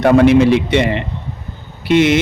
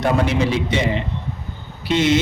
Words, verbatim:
चिंतामणि में लिखते हैं कि